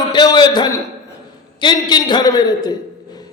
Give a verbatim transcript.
लुटे हुए धन किन किन घर में रहते।